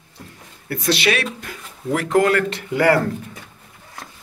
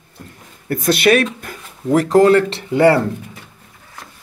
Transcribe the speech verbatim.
It's a shape, we call it lamb.